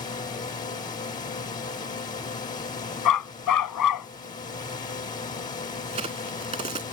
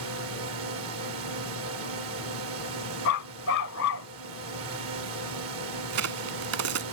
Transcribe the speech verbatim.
(no speech)